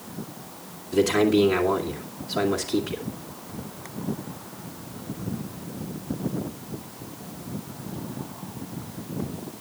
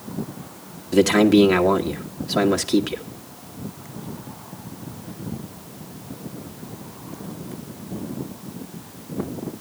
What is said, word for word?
For the time being, I want you, so I must keep you.